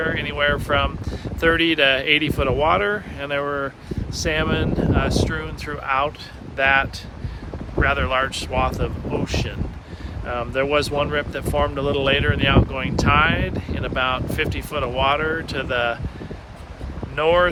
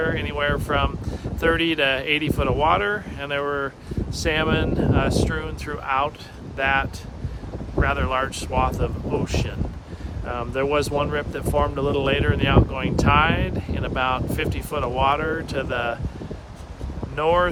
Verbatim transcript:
anywhere from thirty to eighty foot of water, and there were salmon uh, strewn throughout that rather large swath of ocean. Um, there was one rip that formed a little later in the outgoing tide in about fifty foot of water to the north